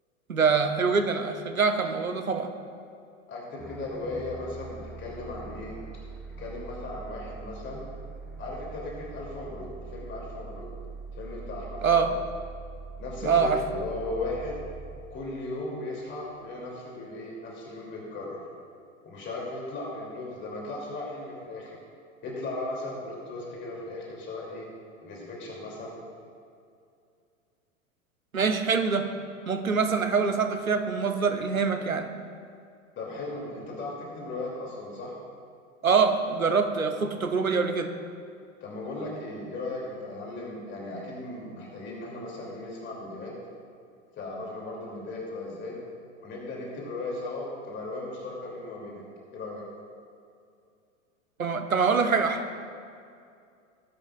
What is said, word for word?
ده حلو جدا، اشجعك على الموضوع ده طبعا. اكتب كده رواية مثلا بتتكلم عن ايه، بتتكلم مثلا عن واحد مثلا. عارف انت فكرة الف مبروك، فيلم الف مبروك، فيلم بتاع احمد حلمي. اه. نفس اه الفكرة، عارف. هو واحد كل يوم بيصحى بيلاقي نفس الايه، نفس اليوم بيتكرر، ومش عارف يطلع من اللغز ده، ما يطلعش بقى حلم في الاخر، يطلع بقى مثلا بلوت تويست كده في الاخر شبه ايه، انسبكشن مثلا. ماشي حلو ده. ممكن مثلا احاول اساعدك فيها كمصدر مصدر الهامك يعني. طب حلو، انت بتعرف تكتب روايات اصلا صح؟ اه جربت خدت التجربه دي قبل كده. طب ما بقول لك ايه، ايه رايك نتعلم، يعني اكيد محتاجين ان احنا مثلا ايه نسمع فيديوهات تعرفنا برضو البدايه تبقى ازاي، ونبدا نكتب روايه سوا، تبقى روايه مشتركه بيني وما بينك، ايه رايك؟ طب طب اقول لك حاجه احلى.